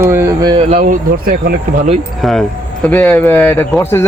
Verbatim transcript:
লাউ ধরছে এখন একটু ভালোই। হ্যাঁ, তবে এটা গড়ছে